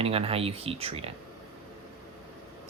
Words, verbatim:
depending on how you heat treat it.